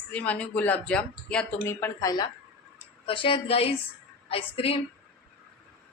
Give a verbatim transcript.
Ice cream आणि गुलाबजाम या तुम्ही पण खायला. कसे आहेत गाईज आईस्क्रीम?